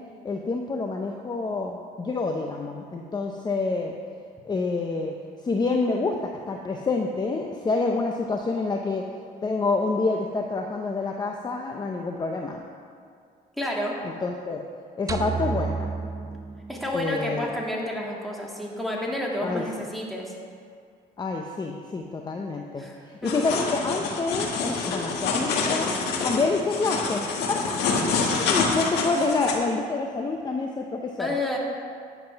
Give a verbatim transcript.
el tiempo lo manejo yo, digamos. Entonces, eh, si bien me gusta estar presente, si hay alguna situación en la que tengo un día que estar trabajando desde la casa, no hay ningún problema. Claro. Entonces, esa parte es buena. Está bueno eh, que puedas cambiarte las dos cosas, sí, como depende de lo que vos ay, más necesites. Ay, sí, sí, totalmente. Y fíjate que antes, bueno, que antes también hice clases. Yo te puedo la, la industria de la salud también ser profesora. Ah,